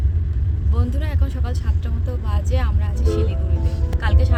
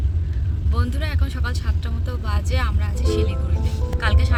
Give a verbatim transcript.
বন্ধুরা এখন সকাল সাতটার মতো বাজে, আমরা আছি শিলিগুড়িতে। কালকে